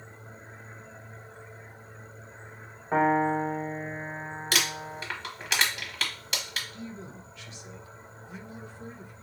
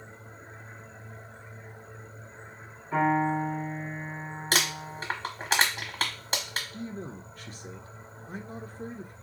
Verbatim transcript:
You know, she said, I'm not afraid of you.